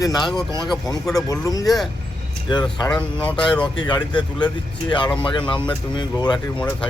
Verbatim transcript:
না গো, তোমাকে ফোন করে বললুম যে যে সাড়ে নটায় রকি গাড়িতে তুলে দিচ্ছি, আরামবাগে নামবে, তুমি গৌরহাটির মোড়ে থাকবে।